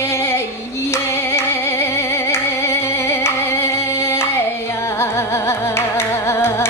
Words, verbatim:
yeah.